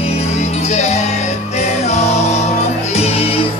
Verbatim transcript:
Vincete